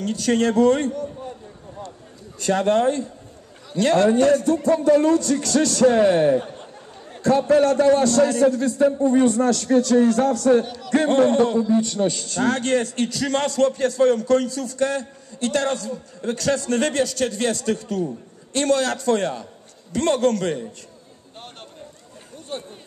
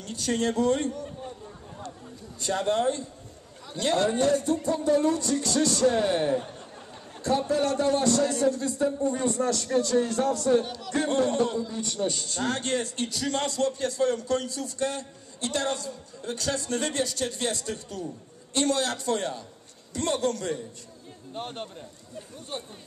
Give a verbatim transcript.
Nic się nie bój. Siadaj. Nie, ale nie dupą do ludzi, Krzysiek. Kapela dała sześćset występów już na świecie i zawsze gębem do publiczności. Tak jest. I trzyma chłopie swoją końcówkę. I teraz, Krzesny, wybierzcie dwie z tych tu. I moja, twoja. Mogą być. No dobre.